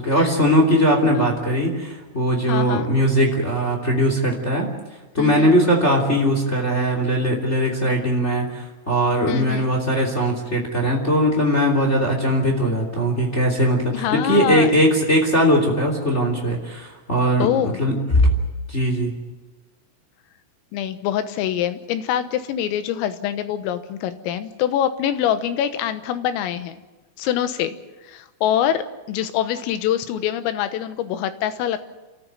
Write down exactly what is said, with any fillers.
और सोनू की जो आपने बात करी, वो जो हाँ हाँ म्यूज़िक प्रोड्यूस करता है, तो हम्म मैंने भी उसका काफ़ी यूज़ करा है, मतलब लिरिक्स राइटिंग में, और हम्म मैंने हम्म बहुत सारे सॉन्ग्स क्रिएट करे हैं। तो मतलब मैं बहुत ज़्यादा अचंभित हो जाता हूँ कि कैसे, मतलब क्योंकि ये हाँ। एक एक एक साल हो चुका है उसको लॉन्च हुए, और ओ, मतलब जी जी। नहीं बहुत सही है। इनफैक्ट जैसे मेरे जो हस्बैंड है वो ब्लॉगिंग करते हैं, तो वो अपने ब्लॉगिंग का एक एंथम बनाए हैं सुनो से। और जिस ऑब्वियसली जो स्टूडियो में बनवाते थे उनको बहुत पैसा लगता